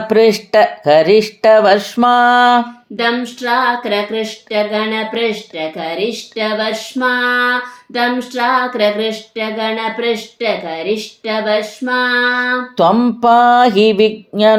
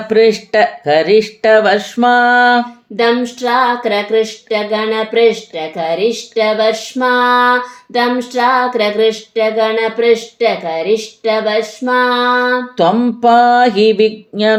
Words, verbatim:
पृष्ठ करिष्ठ वर्ष्मा दंष्ट्राक्र कृष्ट गण पृष्ठ करिष्ठ वर्ष्मा दंष्ट्राक्र कृष्ट गण पृष्ठ करिष्ठ वर्ष्मा त्वं पाहि विज्ञ